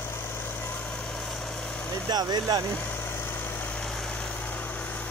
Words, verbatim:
Eda bella nih.